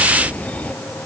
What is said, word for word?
(no speech)